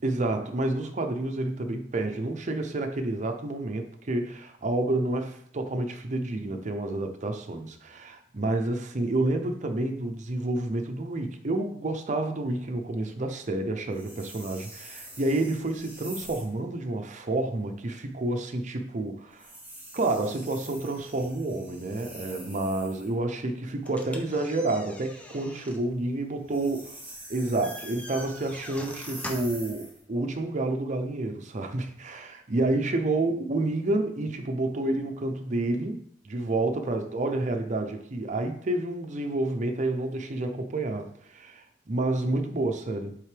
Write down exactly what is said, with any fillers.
Exato, mas nos quadrinhos ele também perde. Não chega a ser naquele exato momento, porque a obra não é f- totalmente fidedigna, tem umas adaptações. Mas assim, eu lembro também do desenvolvimento do Rick. Eu gostava do Rick no começo da série, achava ele um personagem. E aí ele foi se transformando de uma forma que ficou assim, tipo. Claro, a situação transforma o homem, né? É, mas eu achei que ficou até exagerado. Até que quando chegou o Negan e botou. Exato, ele tava se achando, tipo, o último galo do galinheiro, sabe? E aí chegou o Negan e, tipo, botou ele no canto dele, de volta pra. Olha a realidade aqui. Aí teve um desenvolvimento, aí eu não deixei de acompanhar. Mas muito boa a série.